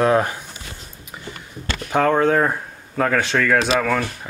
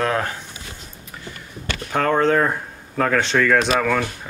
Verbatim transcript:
uh, the power there. I'm not going to show you guys that one.